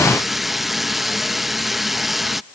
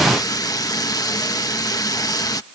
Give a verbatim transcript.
(no speech)